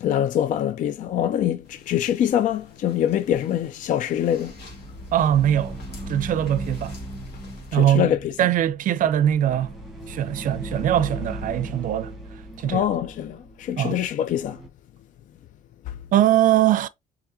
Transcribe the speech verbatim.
来了做饭了披萨。哦，那你只只吃披萨吗？就有没有点什么小食之类的？啊，没有，只吃了个披萨。只吃了个披萨，但是披萨的那个选选选料选的还挺多的。就这样哦，选料是吃的是什么披萨？呃，